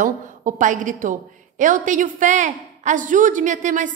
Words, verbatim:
Então, o pai gritou: "Eu tenho fé! Ajude-me a ter mais